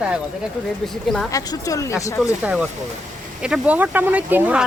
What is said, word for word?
টাকা গজ, এটা একটু রেট বেশি কিনা একশো চল্লিশ একশো চল্লিশ টাকা গজ পড়বে। এটা বহরটা মনে হয় তিন হাত